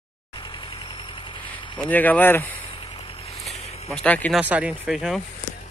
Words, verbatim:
Bom dia, galera. Vou mostrar aqui nossa arinha de feijão.